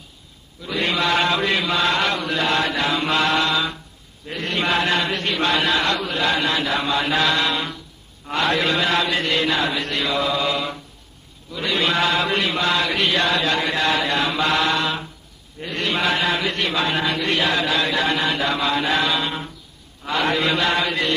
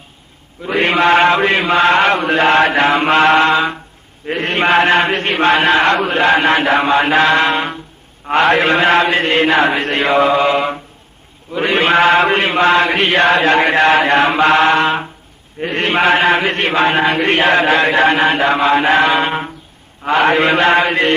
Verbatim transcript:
ปุริมาปุริมาอกุศลธรรมาปิสิมานาปิสิมานาอกุศลนาธรรมานาอาภิวนาปิสินาปิสโยปุริมาปุริมากริยาจักตาธรรมาปิสิมานาปิสิมานา กริยา ธรรมานาอาภิวนาปิสิ